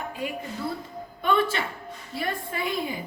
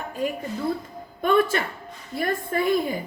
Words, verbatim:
एक दूत पहुंचा, यह सही है।